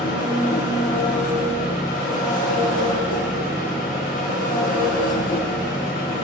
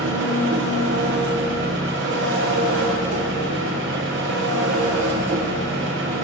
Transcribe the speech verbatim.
(no speech)